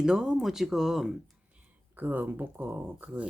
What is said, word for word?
너무 지금 그 뭐고 그